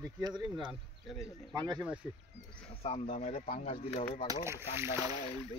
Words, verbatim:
কি আছে ইমরান পাঙ্গাসি মাছি চান্দা মেরে পাঙ্গাস দিলে হবে পাগল চান্দা মেরে এই